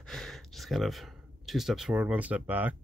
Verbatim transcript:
Just kind of two steps forward, one step back.